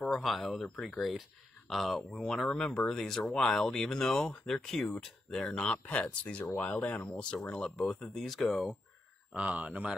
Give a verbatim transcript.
for Ohio. They're pretty great. Uh, we want to remember these are wild, even though they're cute. They're not pets. These are wild animals, so we're going to let both of these go, uh, no matter